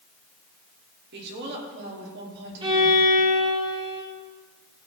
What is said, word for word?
Beat all up well with one point of